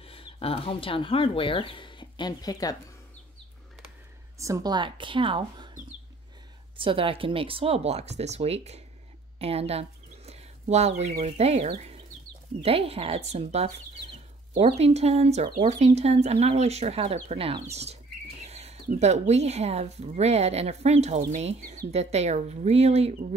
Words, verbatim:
uh, Hometown Hardware and pick up some black cow so that I can make soil blocks this week. And uh, while we were there, they had some buff Orpingtons or Orpingtons. I'm not really sure how they're pronounced. But we have read, and a friend told me, that they are really,